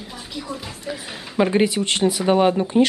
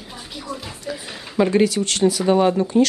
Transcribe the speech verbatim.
Маргарите учительница дала одну книжку.